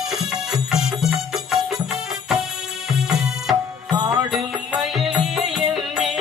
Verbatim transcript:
(no speech)